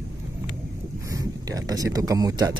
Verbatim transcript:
Di atas itu kemucak.